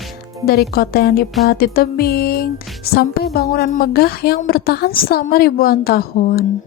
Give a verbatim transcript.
Dari kota yang diperhati tebing sampai bangunan megah yang bertahan selama ribuan tahun.